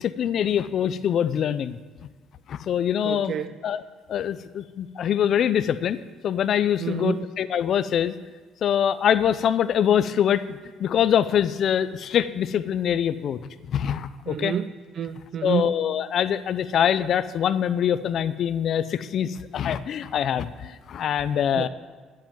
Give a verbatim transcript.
disciplinary approach towards learning. So, you know, Okay. uh, uh, he was very disciplined. So when I used to go to say my verses, so I was somewhat averse to it because of his uh, strict disciplinary approach. Okay. So as a, as a child, that's one memory of the nineteen sixties I, I have. And uh,